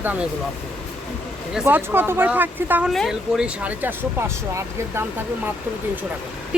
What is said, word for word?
দাম এগুলো আপনি গজ কত করে থাকছে তাহলে? সেল করি সাড়ে চারশো পাঁচশো, আজকের দাম থাকবে মাত্র তিনশো টাকা।